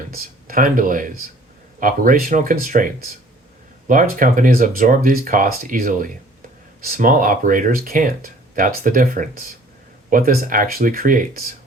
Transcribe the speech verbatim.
time delays, operational constraints. Large companies absorb these costs easily. Small operators can't. That's the difference. What this actually creates.